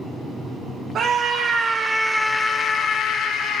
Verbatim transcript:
(no speech)